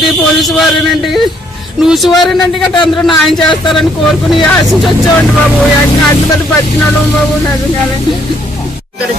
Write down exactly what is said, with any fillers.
Police వారేనండి news వారేనండి గట్రా అందరూ న్యాయం చేస్తారని కోరుకుని ఆశించి వచ్చామండి బాబు. అంత మంది బతికిన వాళ్ళం బాబు నిజంగానే.